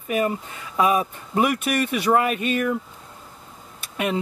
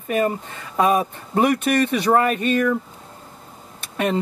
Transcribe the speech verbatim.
F M. Uh, Bluetooth is right here. And